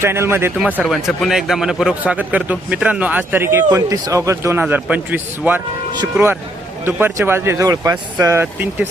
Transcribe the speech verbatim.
चॅनलमध्ये तुम्हा सर्वांचं पुन्हा एकदा मनपूर्वक स्वागत करतो। मित्रांनो, आज तारीख एकोणतीस ऑगस्ट दोन हजार पंचवीस वार शुक्रवार दुपारचे वाजले जवळपास तीन ते